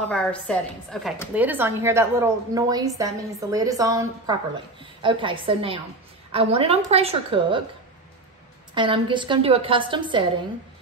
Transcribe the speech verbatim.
of our settings. Okay, lid is on. You hear that little noise? That means the lid is on properly. Okay, so now I want it on pressure cook, and I'm just gonna do a custom setting.